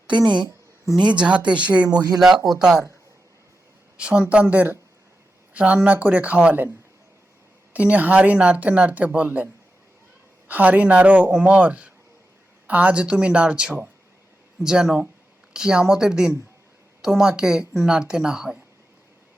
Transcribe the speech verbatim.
তিনি নিজ হাতে সেই মহিলা ও তার সন্তানদের রান্না করে খাওয়ালেন। তিনি হাঁড়ি নাড়তে নাড়তে বললেন, হাঁড়ি নাড়ো ওমর, আজ তুমি নাড়ছ, যেন কিয়ামতের দিন তোমাকে নাড়তে না হয়।